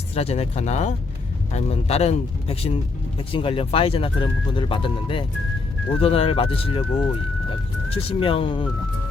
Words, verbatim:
아스트라제네카나 아니면 다른 백신 백신 관련 파이저나 그런 부분들을 맞았는데 모더나를 맞으시려고 칠십 명